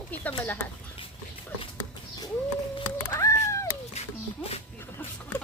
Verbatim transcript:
Kita mo lahat. Ooh, ay! Mm-hmm.